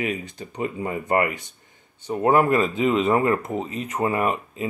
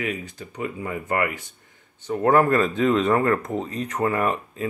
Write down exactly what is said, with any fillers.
jigs to put in my vise. So what I'm going to do is I'm going to pull each one out in